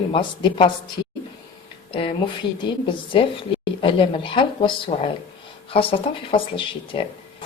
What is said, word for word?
المص دي باستي مفيدين بزاف لآلام الحلق والسعال خاصة في فصل الشتاء.